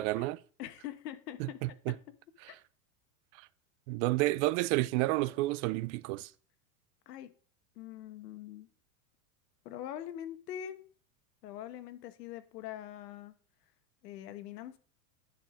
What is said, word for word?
ganar. ¿Dónde, dónde se originaron los Juegos Olímpicos? Ay, mm, probablemente, probablemente así de pura eh, adivinanza.